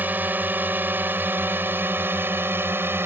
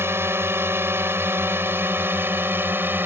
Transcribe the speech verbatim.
(no speech)